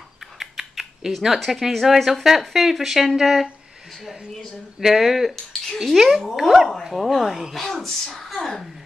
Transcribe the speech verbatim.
He's not taking his eyes off that food, Rashenda. He certainly isn't. No. Yeah, good boy. Good boy. Well, son.